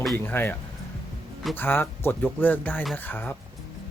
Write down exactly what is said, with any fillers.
ไปยิงให้อ่ะลูกค้ากดยกเลิกได้นะครับ